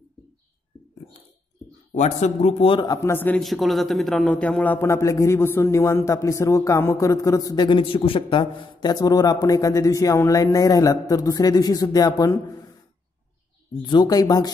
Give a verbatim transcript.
WhatsApp ग्रुपवर आपणास गणित शिकवलं जातं मित्रांनो, त्यामुळे आपण आपल्या घरी बसून निवांत आपली सर्व कामं करत करत सुद्धा गणित शिकू शकता। त्याचबरोबर आपण एखाद्या दिवशी ऑनलाईन नाही राहिलात तर दुसऱ्या दिवशी सुद्धा आपण जो काही भाग